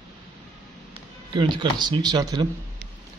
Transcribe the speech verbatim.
Görüntü kalitesini yükseltelim.